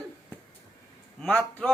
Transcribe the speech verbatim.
মাত্র